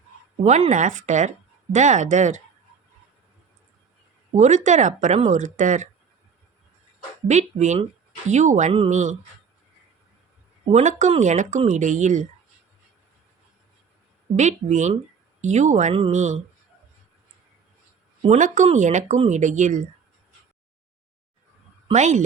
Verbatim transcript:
one after the other. ஒருத்தர் அப்புறம் ஒருத்தர். between you and me. உனக்கும் எனக்கும் இடையில். between you and me. உனக்கும் எனக்கும் இடையில். my